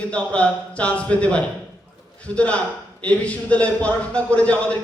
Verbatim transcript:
কিন্তু আমরা চান্স পেতে পারি। সুতরাং এই বিশ্ববিদ্যালয়ে পড়াশোনা করে যে আমাদের